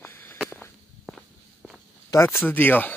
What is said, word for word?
That's the deal.